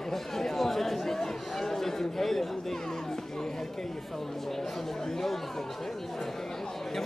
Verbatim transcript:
Er zit een hele goede dingen in die herken je van, uh, van het bureau bijvoorbeeld. Hè?